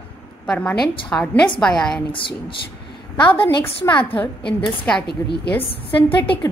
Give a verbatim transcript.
permanent hardness by ion exchange. Now the next method in this category is synthetic